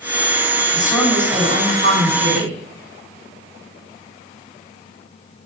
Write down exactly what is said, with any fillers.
The storm was of uncommon fury.